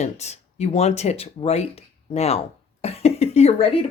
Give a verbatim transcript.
You want it right now. You're ready to